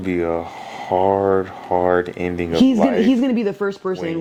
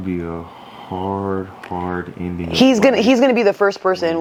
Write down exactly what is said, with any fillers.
Be a hard, hard ending. He's gonna, he's gonna be the first person.